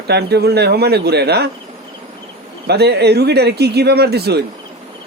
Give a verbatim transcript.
time table নাই সমানে ঘুরে না বাদে এই রুগীটারে কি কি বেমার দিছুন